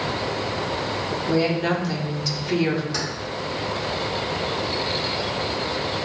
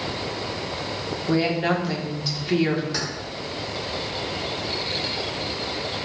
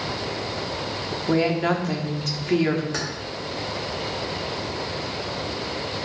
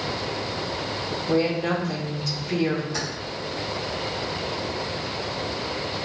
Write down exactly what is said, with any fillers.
We had nothing to fear.